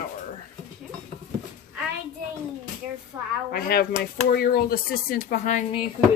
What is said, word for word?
I did your flower. I have my four-year-old assistant behind me who